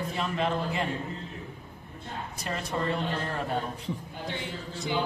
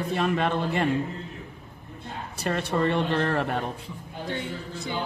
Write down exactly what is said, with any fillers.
Raytheon battle again. Territorial guerrilla battle. Three, two.